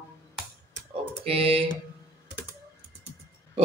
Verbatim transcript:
Okay.